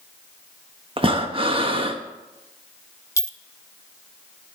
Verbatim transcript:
(no speech)